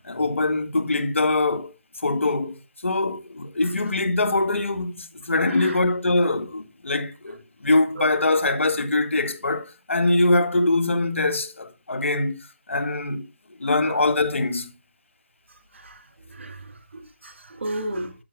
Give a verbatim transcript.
open to click the photo. So if you click the photo, you suddenly got uh, like viewed by the cyber security expert, and you have to do some tests again and learn all the things. Oh.